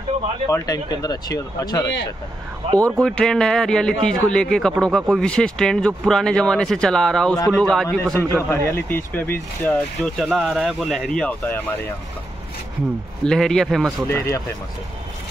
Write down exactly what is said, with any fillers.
All time के अंदर अच्छी अच्छा रश रहता है। और कोई ट्रेंड है हरियाली तीज को लेके कपड़ों का, कोई विशेष ट्रेंड जो पुराने जमाने से चला आ रहा है उसको लोग आज भी पसंद करते हैं? हरियाली तीज पे अभी जो चला आ रहा है वो लहरिया होता है हमारे यहाँ का। लहरिया फेमस होता है। लहरिया फेमस है।